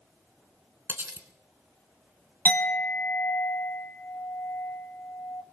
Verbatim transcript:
(no speech)